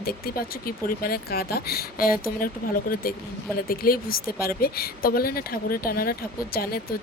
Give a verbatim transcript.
দেখতেই পাচ্ছ কি পরিমাণে কাদা, তোমরা একটু ভালো করে দেখ মানে দেখলেই বুঝতে পারবে। তো বলে না ঠাকুরের টানা না ঠাকুর জানে, তো